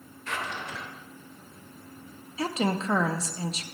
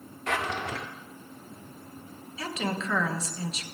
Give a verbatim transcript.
Captain Kearns, when she